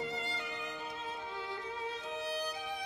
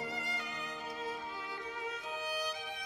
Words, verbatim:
(no speech)